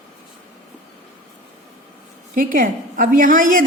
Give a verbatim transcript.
ठीक है, अब यहाँ ये